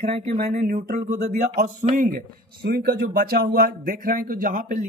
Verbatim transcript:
रहा है कि मैंने न्यूट्रल को दे दिया और स्विंग स्विंग का जो बचा हुआ देख रहे हैं कि जहां पे